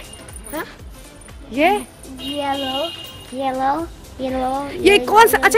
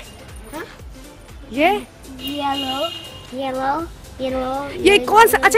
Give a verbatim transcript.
ये yellow yellow yellow ये कौन सा? अच्छा